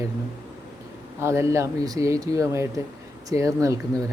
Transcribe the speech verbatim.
ആയിരുന്നു. അതെല്ലാം ഈ സി ഐ ടി യുമായിട്ട് ചേർന്ന് നിൽക്കുന്നവരാണ്.